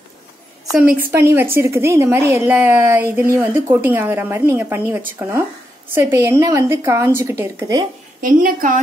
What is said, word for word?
So mix பண்ணி வச்சிருக்குது. இந்த மாதிரி எல்லா இதுலேயும் வந்து கோட்டிங் ஆகுற மாதிரி நீங்கள் பண்ணி வச்சுக்கணும். ஸோ இப்போ எண்ணெய் வந்து காஞ்சிக்கிட்டு இருக்குது. எண்ணெய் கா